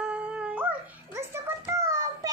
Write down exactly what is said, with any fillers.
Gusto ko to.